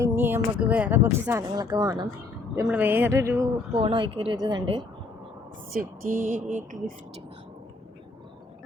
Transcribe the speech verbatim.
ഇനി നമുക്ക് വേറെ കുറച്ച് സാധനങ്ങളൊക്കെ വേണം. നമ്മൾ വേറൊരു പോണ വഴിക്കൊരു ഇത് കണ്ട് സിറ്റി ഗിഫ്റ്റ്